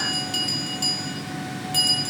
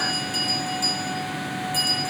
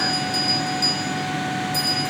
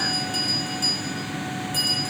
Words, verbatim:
(no speech)